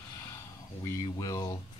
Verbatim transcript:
we will